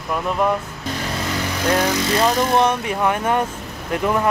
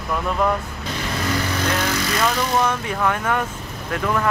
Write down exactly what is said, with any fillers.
front of us, and the other one behind us, they don't have